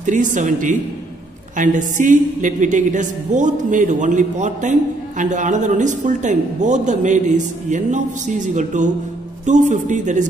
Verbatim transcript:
three seventy, and C, let me take it as both maid only part time and another one is full time. Both the maid is N of C is equal to two fifty, that is